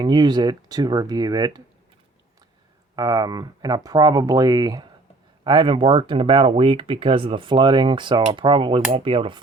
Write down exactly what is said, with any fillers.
and use it to review it. Um, and I probably, I haven't worked in about a week because of the flooding, so I probably won't be able to